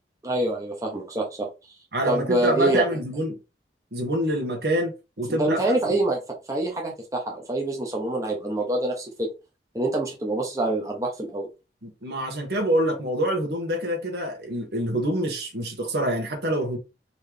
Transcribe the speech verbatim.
أيوه، أيوه فاهمك، صح، صح. على ما طب تبدأ بقى إيه تعمل يعني زبون، زبون للمكان ده وتبدأ. متهيألي في أي م ف في أي حاجة هتفتحها أو في أي business عمومًا هيبقى الموضوع ده نفس الفكرة، إن أنت مش هتبقى باصص على الأرباح في الأول. ما عشان كده بقول لك موضوع الهدوم ده كده كده ال- الهدوم مش مش هتخسرها يعني، حتى لو